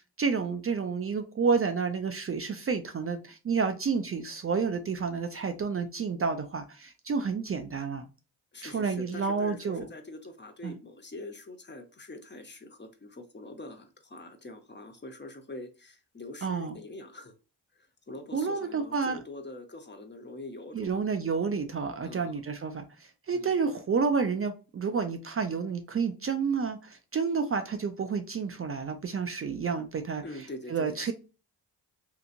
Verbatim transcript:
这种这种一个锅在那儿，那个水是沸腾的，你要进去，所有的地方那个菜都能进到的话，就很简单了，出来一是是是，但是但是说实捞就在这个做法对嗯。某些蔬菜不是太适合，比如说胡萝卜的话，这样的话会说是会流失一个哦。营养。胡萝卜胡萝卜的素含更话多的更好地能溶于油中。溶在油里头，啊，照嗯。你这说法。诶，但嗯。是胡萝卜人家如果你怕油，你可以蒸啊，蒸的话它就不会浸出来了，不像水一样被它嗯，对对这个对。淬